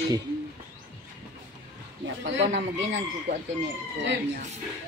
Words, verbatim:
Ya, pag ko na mag-inang ko ito niya.